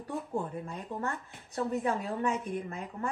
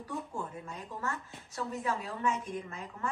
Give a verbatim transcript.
YouTube của Điện máy Ecomax. Trong video ngày hôm nay thì điện máy Ecomax